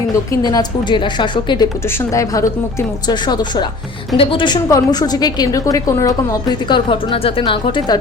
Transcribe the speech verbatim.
দক্ষিণ দিনাজপুর জেলা শাসকের ডেপুটেশন দেয় ভারত মুক্তি মোর্চার সদস্যরা। ডেপুটেশন কর্মসূচিকে কেন্দ্র করে কোনো রকম অপ্রীতিকর ঘটনা যাতে না ঘটে তার